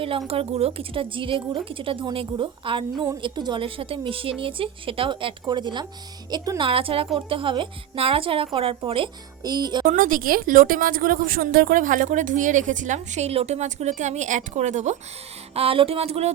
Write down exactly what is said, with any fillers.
লঙ্কার গুঁড়ো, কিছুটা জিরে গুঁড়ো, কিছুটা ধনে গুঁড়ো আর নুন একটু জলের সাথে মিশিয়ে নিয়েছি, সেটাও অ্যাড করে দিলাম। একটু নাড়াচাড়া করতে হবে। নাড়াচাড়া করার পরে এই অন্যদিকে লোটে মাছগুলো খুব সুন্দর করে ভালো করে ধুয়ে রেখেছিলাম, সেই লোটে মাছগুলোকে আমি অ্যাড করে দেবো। লোটে মাছগুলো